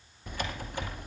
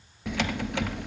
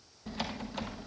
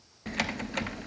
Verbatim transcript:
(no speech)